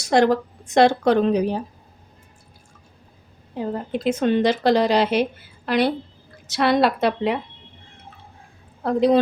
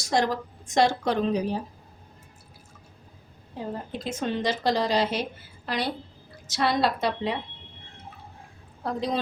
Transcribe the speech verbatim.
सर्व सर्व करून घेऊया। हे बघा किती सुंदर कलर आहे आणि छान लागतं आपल्या अगदी